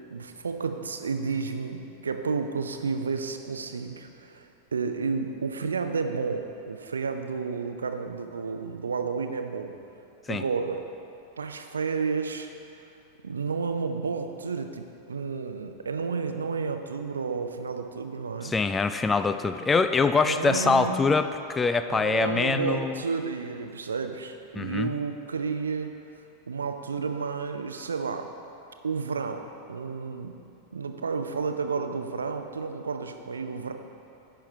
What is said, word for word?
foca-te e diz-me, que é para eu conseguir ver se consigo. Uh, o feriado é bom, o feriado do, do, do Halloween é bom. Sim. Agora, para as férias não é uma boa altura, tipo, não é, não é outubro ou final de outubro, não é? Sim, é no final de outubro. Eu, eu gosto dessa altura porque epá, é ameno. Percebes? Uhum. Eu queria uma altura mais, sei lá, o verão. No, pá, eu falei agora do verão, tu não concordas comigo? O verão.